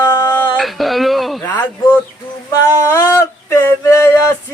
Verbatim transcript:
রাখবো তোমার প্রেমে আসি।